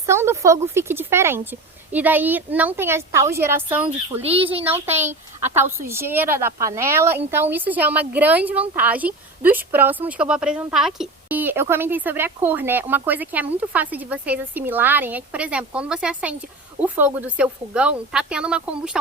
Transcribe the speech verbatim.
geração do fogo fique diferente. E daí não tem a tal geração de fuligem, não tem a tal sujeira da panela. Então isso já é uma grande vantagem dos próximos que eu vou apresentar aqui. E eu comentei sobre a cor, né? Uma coisa que é muito fácil de vocês assimilarem é que, por exemplo, quando você acende o fogo do seu fogão, tá tendo uma combustão